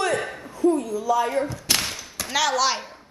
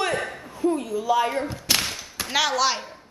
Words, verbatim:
it. Who you liar? Not liar.